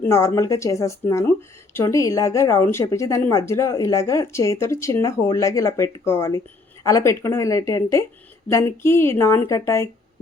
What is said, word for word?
నార్మల్గా చేసేస్తున్నాను. చూడండి ఇలాగ రౌండ్ షేప్ ఇచ్చి దాని మధ్యలో ఇలాగ చేతితో చిన్న హోల్ లాగా ఇలా పెట్టుకోవాలి. అలా పెట్టుకోవడం ఏంటంటే దానికి నాన్ కటాయి